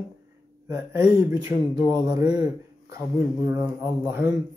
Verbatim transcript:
ve ey bütün duaları kabul buyuran Allah'ım,